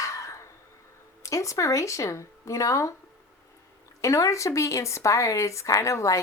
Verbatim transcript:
inspiration, you know? In order to be inspired, it's kind of like